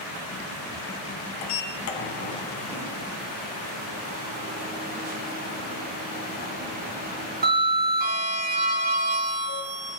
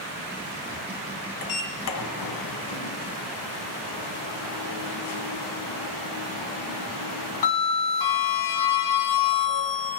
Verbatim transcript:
(no speech)